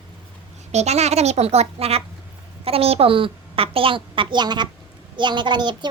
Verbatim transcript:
ปีกด้านหน้าก็จะมีปุ่มกดนะครับก็จะมีปุ่มปรับเตียงปรับเอียงนะครับเอียงในกรณีที่